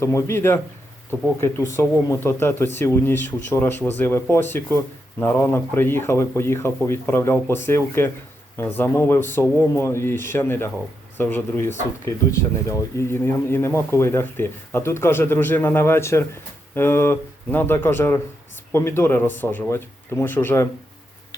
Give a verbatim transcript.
автомобіля, то поки ту солому, то те, то цілу ніч вчора ж возили посіку, на ранок приїхали, поїхав, повідправляв посилки, замовив солому і ще не лягав. Це вже другі сутки йдуть, ще не лягав. І, і, і нема коли лягти. А тут, каже, дружина на вечір, е, треба, каже, помідори розсаджувати, тому що вже